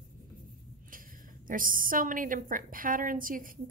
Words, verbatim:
There's so many different patterns you can